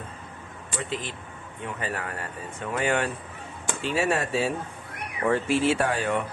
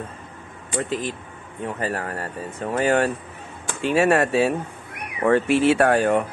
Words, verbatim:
forty-eight yung kailangan natin. So, ngayon, tingnan natin or pili tayo